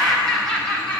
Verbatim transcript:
(no speech)